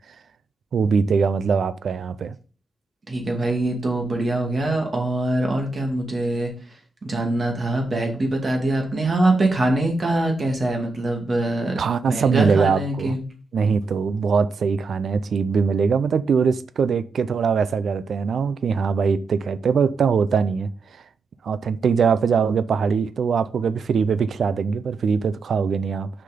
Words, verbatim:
वो बीतेगा मतलब आपका यहाँ पे। ठीक है भाई, ये तो बढ़िया हो गया। और और क्या मुझे जानना था, बैग भी बता दिया आपने। हाँ, वहाँ पे खाने का कैसा है, मतलब अ, खाना सब महंगा मिलेगा खाना है आपको। कि? नहीं तो बहुत सही खाना है, चीप भी मिलेगा। मतलब टूरिस्ट को देख के थोड़ा वैसा करते हैं ना वो, कि हाँ भाई इतने कहते हैं, पर उतना होता नहीं है। ऑथेंटिक जगह पे जाओगे पहाड़ी, तो वो आपको कभी फ्री पे भी खिला देंगे, पर फ्री पे तो खाओगे नहीं आप।